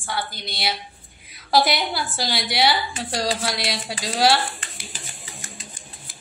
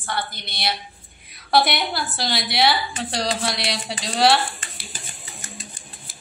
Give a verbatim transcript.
saat ini ya. Oke, langsung aja untuk hal yang kedua.